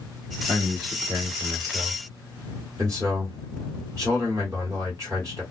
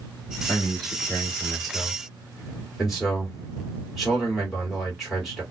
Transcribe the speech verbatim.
I'm used to caring for myself, and so, shouldering my bundle, I trudged